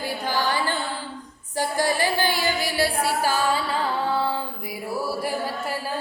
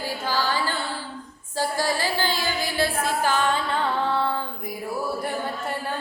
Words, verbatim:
विधानं सकलनयविलसितानां विरोधमथनं